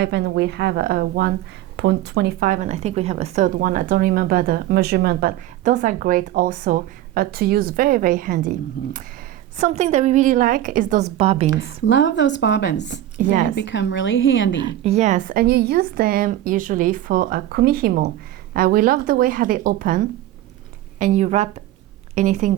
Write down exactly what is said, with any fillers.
and we have a one point two five, and I think we have a third one. I don't remember the measurement, but those are great also uh, to use, very, very handy. Mm-hmm. Something that we really like is those bobbins. Love those bobbins. Yes. They become really handy. Yes, and you use them usually for a kumihimo. Uh, we love the way how they open, and you wrap anything